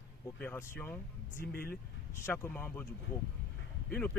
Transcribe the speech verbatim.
Opération dix mille, chaque membre du groupe. Une opération